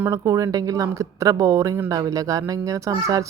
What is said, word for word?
നമ്മുടെ കൂടെ ഉണ്ടെങ്കിൽ നമുക്ക് ഇത്ര ബോറിംഗ് ഉണ്ടാവില്ല. കാരണം ഇങ്ങനെ സംസാരിച്ച്